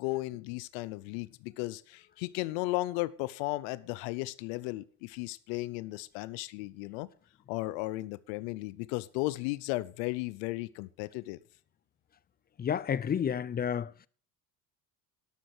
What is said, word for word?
go in these kind of leagues because he can no longer perform at the highest level if he's playing in the Spanish league, you know, or or in the Premier League, because those leagues are very very competitive. Yeah, agree. And uh,